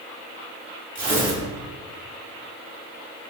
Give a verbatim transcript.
(no speech)